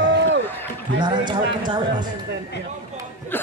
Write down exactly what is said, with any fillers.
Dilarang cawek-cawek mas.